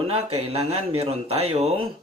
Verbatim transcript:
Una, kailangan meron tayong